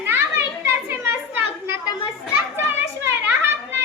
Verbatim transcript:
नाव ऐकताच हे मस्तक नतमस्तक झाल्याशिवाय राहत नाही.